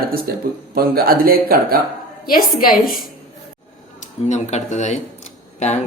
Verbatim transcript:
അടുത്ത സ്റ്റെപ്പ് അതിലേക്ക് കടക്കാം. യെസ് ഗൈസ്, നമുക്ക് അടുത്തതായി പാൻ